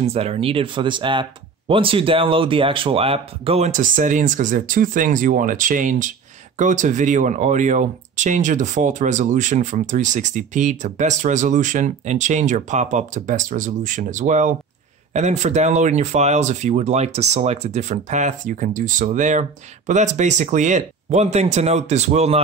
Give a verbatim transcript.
that are needed for this app. Once you download the actual app, go into settings because there are two things you want to change. Go to video and audio, change your default resolution from three sixty p to best resolution, and change your pop-up to best resolution as well. And then for downloading your files, if you would like to select a different path, you can do so there. But that's basically it. One thing to note, this will not